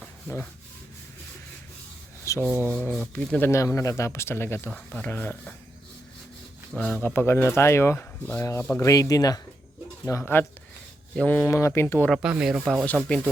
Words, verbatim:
no? So pilitin naman na natapos talaga to para uh, kapag ano na tayo, uh, kapag ready na, no? At yung mga pintura pa, mayroon pa ako isang pintura